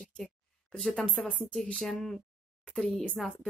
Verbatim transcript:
těch, protože tam se vlastně těch žen, který z nás,